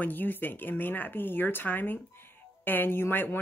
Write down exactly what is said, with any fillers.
when you think. It may not be your timing, and you might want